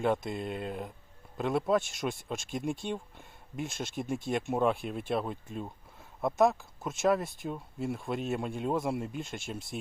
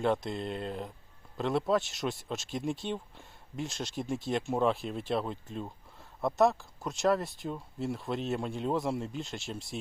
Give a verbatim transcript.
Купляти прилипач, щось від шкідників. Більше шкідники, як мурахи, витягують тлю. А так, курчавістю він хворіє маніліозом не більше, ніж всі.